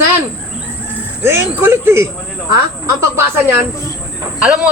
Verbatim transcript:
Yan. Eh, ang kulit eh. Ha? Ang pagbasa niyan, alam mo,